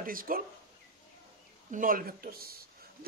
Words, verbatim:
That is called null vectors.